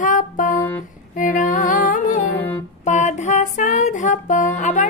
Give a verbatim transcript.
धा पा राम पा धा सा धा पा। আবার